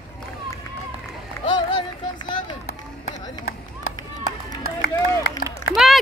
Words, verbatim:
All right, here comes Evan. Man, I didn't. Come on,